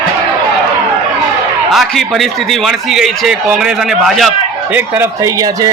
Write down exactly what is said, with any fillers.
આખી પરિસ્થિતિ વણસી ગઈ છે. કોંગ્રેસ અને ભાજપ એક તરફ થઈ ગયા છે.